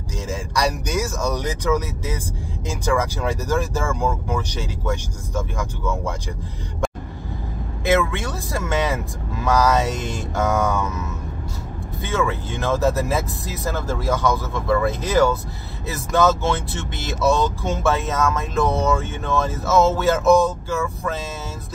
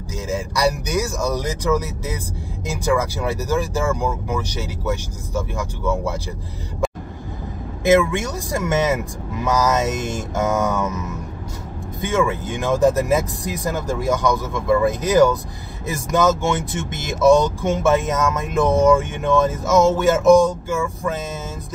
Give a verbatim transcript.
did it. And this, uh, literally, this interaction right there, there are more, more shady questions and stuff. You have to go and watch it. But it really cements my um, theory, you know, that the next season of The Real Housewives of Beverly Hills is not going to be all kumbaya, my lord, you know, and it's, oh, we are all girlfriends.